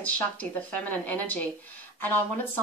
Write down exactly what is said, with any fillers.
Shakti, the feminine energy, and I wanted something